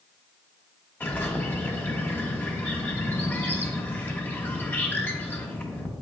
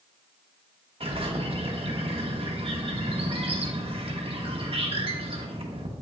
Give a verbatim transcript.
(no speech)